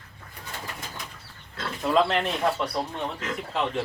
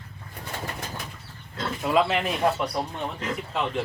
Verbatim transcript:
สำหรับแม่นี่ครับผสมเมื่อวันที่สิบเก้าเดือน